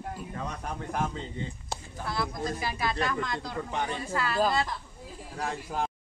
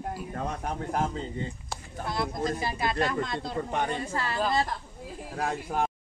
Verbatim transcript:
Jawa sami-sami nggih. Pangapunten Kang kathah matur nuwun sanget.